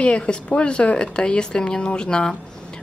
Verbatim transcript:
Я их использую, это если мне нужно